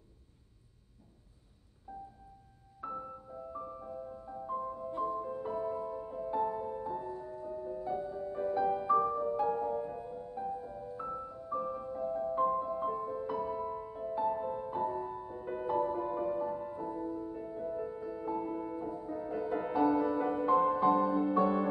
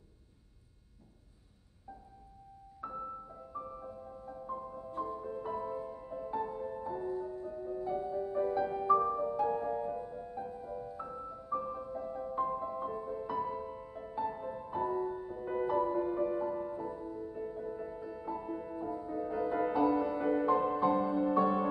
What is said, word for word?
(no speech)